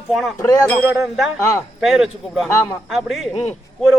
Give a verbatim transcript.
போனோம். இவரோட இருந்தா பெயர் வச்சு கூப்பிடுவாங்க. ஆமா, அப்படி ஒரு